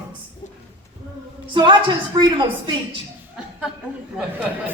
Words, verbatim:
So I chose freedom of speech.